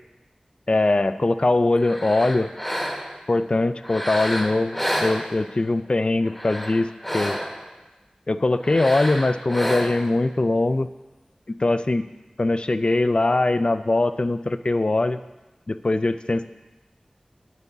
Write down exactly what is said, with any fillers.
É, colocar o olho, óleo, importante, colocar óleo novo. Eu, eu tive um perrengue por causa disso, porque eu coloquei óleo, mas como eu viajei muito longo, então assim, quando eu cheguei lá e na volta eu não troquei o óleo, depois de oitocentos